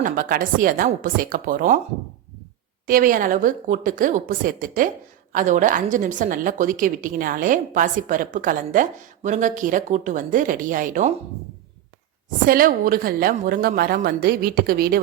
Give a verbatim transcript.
நம்ம கடைசியாக தான் உப்பு சேர்க்க போகிறோம். தேவையான அளவு கூட்டுக்கு உப்பு சேர்த்துட்டு அதோட அஞ்சு நிமிஷம் நல்லா கொதிக்க விட்டிங்கனாலே பாசிப்பருப்பு கலந்த முருங்கைக்கீரை கூட்டு வந்து ரெடி ஆகிடும். சில ஊர்களில் முருங்கை மரம் வந்து வீட்டுக்கு வீடு